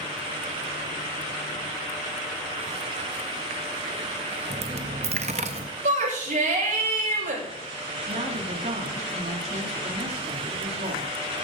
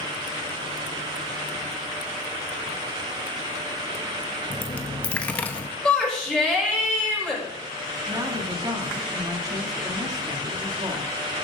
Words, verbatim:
For shame! Now that the dog, and I'll take the next step as well.